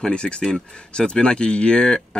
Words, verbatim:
twenty sixteen. So it's been like a year